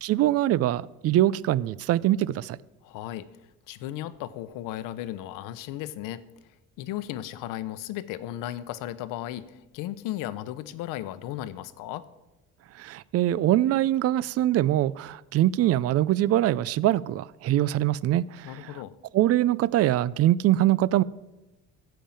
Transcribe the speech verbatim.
希望があれば医療機関に伝えてみてください。はい。自分に合った方法が選べるのは安心ですね。医療費の支払いもすべてオンライン化された場合、現金や窓口払いはどうなりますか？えーオンライン化が進んでも、現金や窓口払いはしばらくは併用されますね。なるほど。高齢の方や現金派の方も